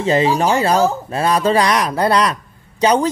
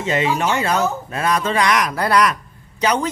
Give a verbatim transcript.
Cái gì nói đâu? Đây nè, tôi ra, đây nè. Chào quý